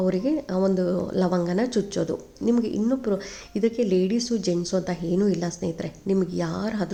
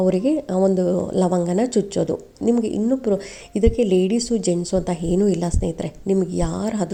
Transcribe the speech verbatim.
ಅವರಿಗೆ ಆ ಒಂದು ಲವಂಗನ ಚುಚ್ಚೋದು. ನಿಮಗೆ ಇನ್ನೂ ಪ್ರೋ ಇದಕ್ಕೆ ಲೇಡೀಸು ಜೆಂಟ್ಸು ಅಂತ ಏನೂ ಇಲ್ಲ ಸ್ನೇಹಿತರೆ. ನಿಮ್ಗೆ ಯಾರಾದರೂ